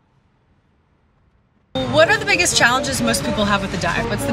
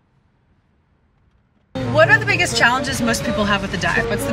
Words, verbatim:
What are the biggest challenges most people have with the dive? What's the